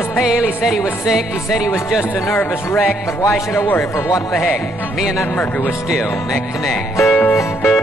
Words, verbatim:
Pale, he said he was sick, he said he was just a nervous wreck, but why should I worry, for what the heck? Me and that Mercury was still neck to neck.